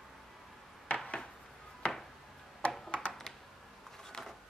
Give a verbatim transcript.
(no speech)